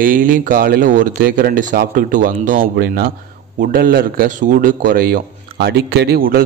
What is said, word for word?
டெய்லியும் காலையில் ஒரு தேக்கரண்டி சாப்பிட்டுக்கிட்டு வந்தோம் அப்படின்னா உடலில் இருக்க சூடு குறையும். அடிக்கடி உடல்